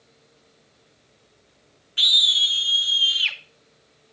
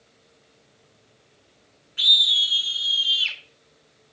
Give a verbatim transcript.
(no speech)